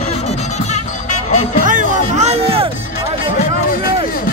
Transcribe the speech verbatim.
ايوه يا معلم.